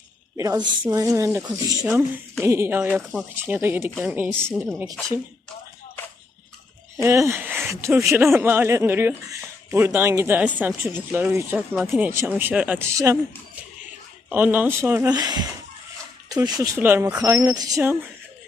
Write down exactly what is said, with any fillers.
Biraz ben de konuşacağım. İyi yağ yakmak için ya da yediklerimi iyi sindirmek için. Ee, turşular mahallen duruyor. Buradan gidersem çocuklar uyuyacak. Makineye çamaşır atacağım. Ondan sonra turşu sularımı kaynatacağım.